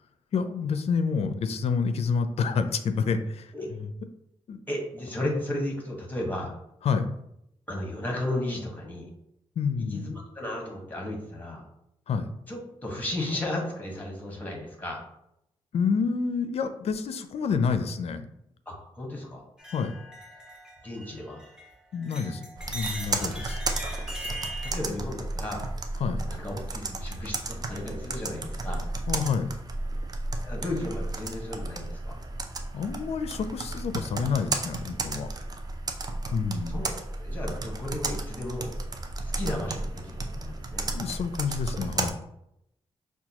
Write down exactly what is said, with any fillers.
いや、別にもういつでも行き詰まったらっていうので、え、え、で、それそれでいくと、例えば、はい。あの、夜中のにじとかに、うんうんう行き詰まっん。たなと思って歩いてたら、はい。ちょっと不審者扱いされそうじゃないですか。うーん、いや、別にそこまでないですね。あ、ほんとですか？はい。現地では。ないです。全然大丈夫です。例えば日本だったら、はい。なんか大きい職質とかされたりするじゃないですか。あ、はい。あ、ドイツの場合は全然そういうのないんですか？あんまり職質とかされないですね、本当は。あ、うん。そうなんですね。じゃあ、どこでもいつでも好きな場所にできるってことなんですね。そういう感じですね、はい。